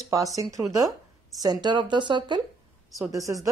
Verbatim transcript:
passing through the center of the circle. So this is the